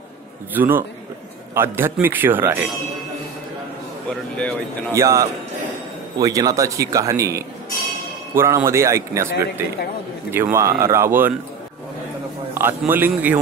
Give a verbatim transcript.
जुनं आध्यात्मिक शहर आहे। या वैजनाथाची कहाणी पुराणामध्ये ऐकण्यास भेटते। जेव्हा रावण आत्मलिंग घेऊन